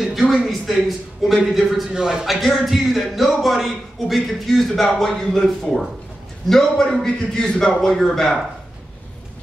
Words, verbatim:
Doing these things will make a difference in your life. I guarantee you that nobody will be confused about what you live for. Nobody will be confused about what you're about.